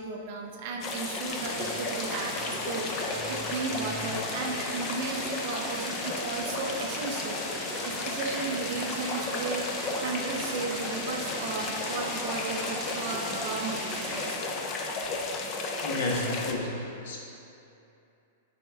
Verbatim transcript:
programs and ensure that people have access to clean water and drinking water is also essential, especially during times where countries face rivers or water bodies or government. Yes,